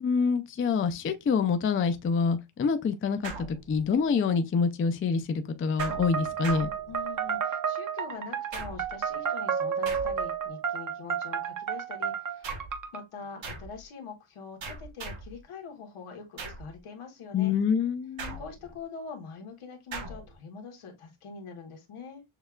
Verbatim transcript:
うん、じゃあ、宗教を持たない人がうまくいかなかった時、どのように気持ちを整理することが多いですかね？うーん、宗教がなくても親しい人に相談したり、日記に気持ちを書き出したり、また新しい目標を立てて切り替える方法がよく使われていますようーね。ん。こうした行動は前向きな気持ちを取り戻す助けになるんですね。